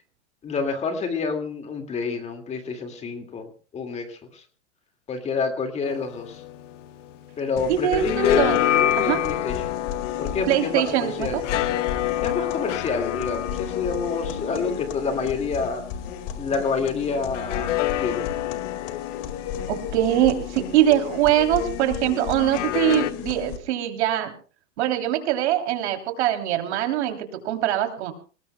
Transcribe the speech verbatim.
Lo mejor sería un, un Play, ¿no? Un PlayStation cinco o un Xbox. Cualquiera, cualquiera de los dos. Pero Y de estos, preferible ajá, PlayStation. ¿Por qué? Porque es más PlayStation, comercial. ¿no? Es más comercial, digamos. Es, digamos, algo que to- la mayoría, la mayoría adquiere. Ok, sí, y de juegos, por ejemplo, o no sé si, vi- si ya, bueno, yo me quedé en la época de mi hermano en que tú comprabas como